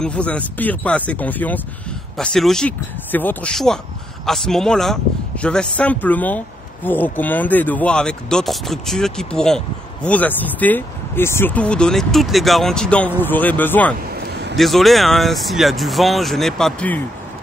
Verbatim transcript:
ne vous inspire pas assez confiance, bah c'est logique, c'est votre choix. À ce moment-là, je vais simplement vous recommander de voir avec d'autres structures qui pourront vous assister et surtout vous donner toutes les garanties dont vous aurez besoin. Désolé, hein, s'il y a du vent, je n'ai pas pu